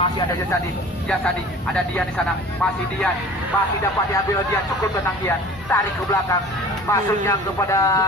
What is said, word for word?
Masih ada Jasadi, Jasadi, ada Dian di sana, masih Dian, masih dapat diambil Dian, cukup tenang Dian, tarik ke belakang, masuknya kepada